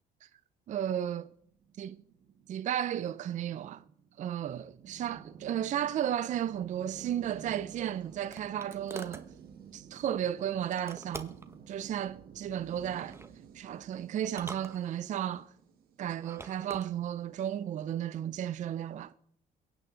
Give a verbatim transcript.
呃，迪迪拜有肯定有啊。呃，沙呃沙特的话，现在有很多新的在建的、在开发中的特别规模大的项目，就是现在基本都在沙特。你可以想象，可能像改革开放时候的中国的那种建设量吧。